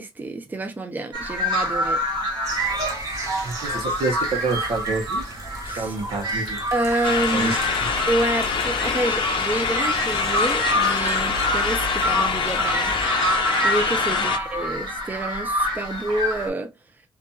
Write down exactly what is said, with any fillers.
C'était vachement bien, j'ai vraiment adoré. C'est surtout, est-ce que tu avais un favori comme ta vie? Euh... Ouais, en fait, j'ai vraiment aimé, mais c'est vrai que c'était pas mal de bien. J'ai trouvé que c'était c'était vraiment super beau. euh,